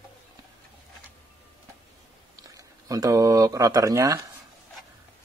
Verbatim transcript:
Untuk rotornya